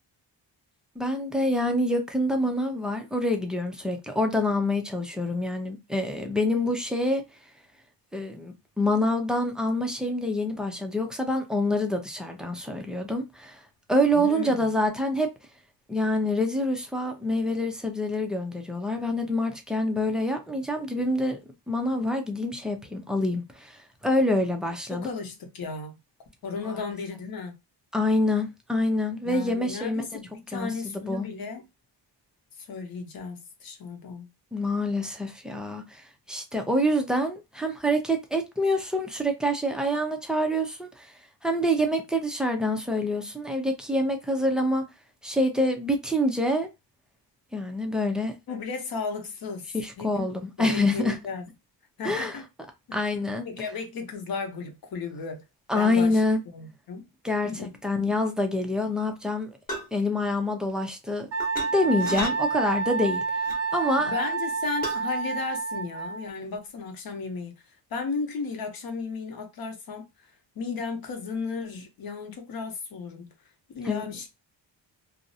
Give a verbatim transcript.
Ben de yani yakında manav var. Oraya gidiyorum sürekli. Oradan almaya çalışıyorum. Yani e, benim bu şeye e, manavdan alma şeyim de yeni başladı. Yoksa ben onları da dışarıdan söylüyordum. Öyle olunca da Hmm. zaten hep yani rezil rüsva meyveleri sebzeleri gönderiyorlar. Ben dedim artık yani böyle yapmayacağım. Dibimde manav var, gideyim şey yapayım alayım. Öyle öyle Çok başladım. alıştık ya. Koronadan beri Maalesef. değil mi? Aynen, aynen. Ve yeme Yani şeyime de neredeyse bir çok yansıdı tanesini bu. bile söyleyeceğiz dışarıdan. Maalesef ya. İşte o yüzden hem hareket etmiyorsun, sürekli her şeyi ayağına çağırıyorsun. Hem de yemekleri dışarıdan söylüyorsun. Evdeki yemek hazırlama şeyde bitince yani böyle Bu bile sağlıksız şişko değil mi? oldum. Yemek yemekler. Aynen. Göbekli Kızlar Kulüp Kulübü'den Aynen. başlıyorum. Gerçekten yaz da geliyor. Ne yapacağım? Elim ayağıma dolaştı demeyeceğim. O kadar da değil. Ama Bence sen halledersin ya. Yani baksana akşam yemeği. Ben mümkün değil akşam yemeğini atlarsam midem kazanır. Yani çok rahatsız olurum. İlla bir evet, şey